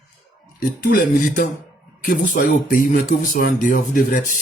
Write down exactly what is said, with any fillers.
Et tous les militants, que vous soyez au pays, mais que vous soyez en dehors, vous devrez être